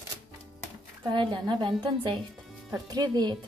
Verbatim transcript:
Tā Eļena vent un dzeit par tri vieti.